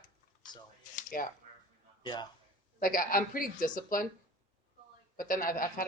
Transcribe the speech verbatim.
So yeah, yeah. Like I, I'm pretty disciplined, but then I've I've had